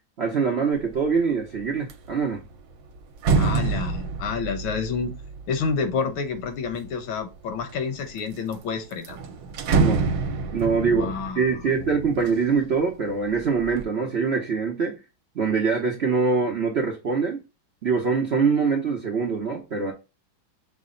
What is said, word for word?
Alzan la mano de que todo bien y a seguirle, vámonos. ¡Hala! ¡Hala! O sea, es un, es un deporte que prácticamente, o sea, por más que alguien se accidente, no puedes frenar. No, no digo, wow. sí, sí está el compañerismo y todo, pero en ese momento, ¿no? Si hay un accidente donde ya ves que no, no te responden, digo, son, son momentos de segundos, ¿no? Pero